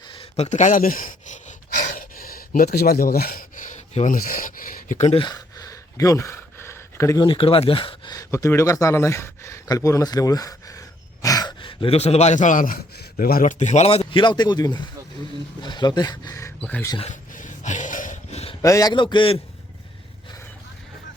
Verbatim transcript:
फक्त काय झालं, नथ कशी बांधल्या बघा, हे नथ इकडं घेऊन इकडे घेऊन इकडं बांधल्या. फक्त व्हिडिओ करता आला नाही, खाली पोरं नसल्यामुळं. लय दिवसानं बाजा सळा आला, लय भारी वाटते मला. माझं ही लावते का उजवीनं लावते, मग काय विषय नाही. या की लवकर